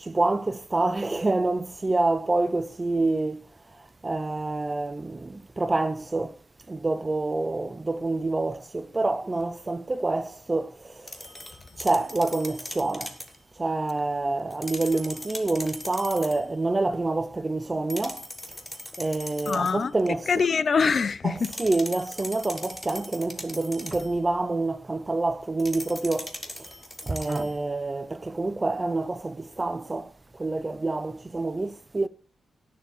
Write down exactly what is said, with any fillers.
ci può anche stare che non sia poi così eh, propenso dopo, dopo un divorzio, però nonostante questo c'è la connessione, cioè a livello emotivo, mentale, non è la prima volta che mi sogna. E a Ah, volte mi ha, che so- carino! eh sì, mi ha sognato a volte anche mentre dormi- dormivamo uno accanto all'altro, quindi proprio eh, perché comunque è una cosa a distanza quella che abbiamo, ci siamo visti